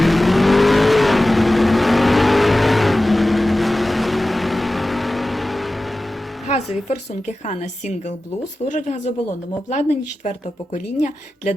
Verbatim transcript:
Газові форсунки Hanna Single Blue служать газобалонному обладнанні четвертого покоління для